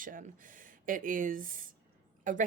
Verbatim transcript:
It is a